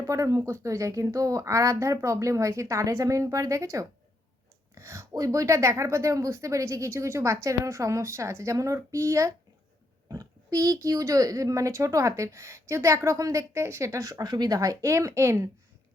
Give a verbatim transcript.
পর ওর মুখস্থ হয়ে যায়, কিন্তু আরাধ্যার প্রবলেম হয়। সেই তারে জামিন পার দেখেছো? ওই বইটা দেখার পর আমি বুঝতে পেরেছি কিছু কিছু বাচ্চার সমস্যা আছে। যেমন ওর পি পি কিউ মানে ছোটো হাতের যেহেতু একরকম দেখতে, সেটা অসুবিধা হয়। M N